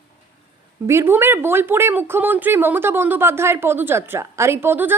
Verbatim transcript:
বীরভূমের বোলপুরে মুখ্যমন্ত্রী মমতা বন্দ্যোপাধ্যায়ের পদযাত্রা আর এই পদযাত্রা